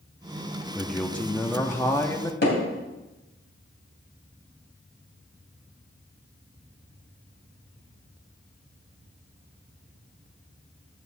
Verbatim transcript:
The guilty men are high in the...